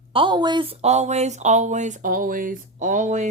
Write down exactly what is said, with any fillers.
Always, always, always, always, always